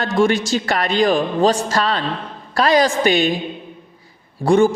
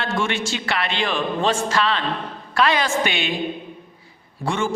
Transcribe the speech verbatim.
गुरुची कार्य व स्थान काय असते? गुरु